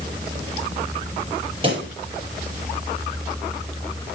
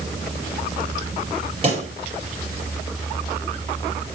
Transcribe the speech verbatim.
(no speech)